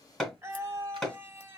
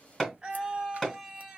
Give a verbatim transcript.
(no speech)